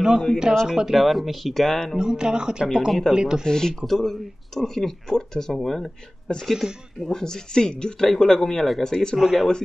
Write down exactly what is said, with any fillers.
No, no es un trabajo, un trabajo mexicano. No es un trabajo a tiempo completo, weón. Federico. Todo, todo lo que le importa a esos weones. Así que tú, sí, yo traigo la comida a la casa y eso es lo que hago.